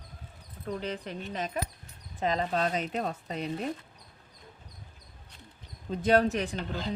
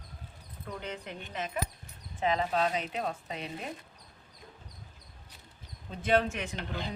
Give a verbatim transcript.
Two days ఎండినాక చాలా బాగా అయితే వస్తాయండి. ఉద్యోగం చేసిన గృహిణి